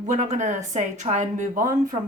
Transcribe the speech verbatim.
We're not gonna say try and move on from